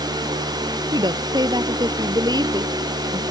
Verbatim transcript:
Sì, beh, se sei arrivato a questo belief